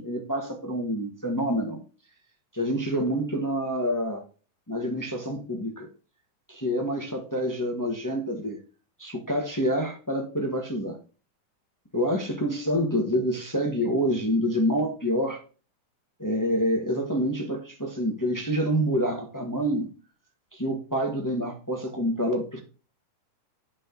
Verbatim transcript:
ele passa por um fenômeno que a gente vê muito na, na administração pública, que é uma estratégia nojenta de sucatear para privatizar. Eu acho que o Santos ele segue hoje, indo de mal a pior, é, exatamente para que, tipo assim, que ele esteja num buraco tamanho que o pai do Neymar possa comprá-lo